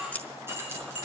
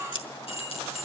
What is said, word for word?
(no speech)